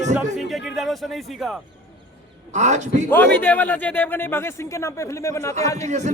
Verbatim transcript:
ऋषभ सिंह के किरदारों से नहीं सीखा। आज भी वो भी देवल अजय देवगन भगत सिंह के नाम पे फिल्में बनाते हैं।